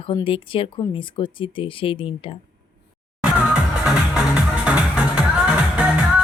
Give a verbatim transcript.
এখন দেখছি আর খুব মিস করছি সেই দিনটা।